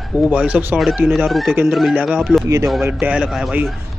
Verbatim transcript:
ओ भाई सब साढ़े तीन हजार रुपये के अंदर मिल जाएगा आप लोग। ये देखो भाई डेल का है भाई,